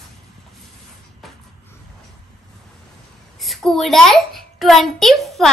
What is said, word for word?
Squirrel twenty-five.